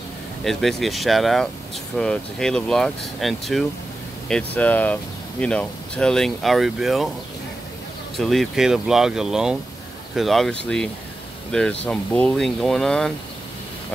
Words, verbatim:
It's basically a shout out for to Halo Vlogs, and two, it's uh, you know, telling Ari Bill to leave Halo Vlogs alone, because obviously there's some bullying going on.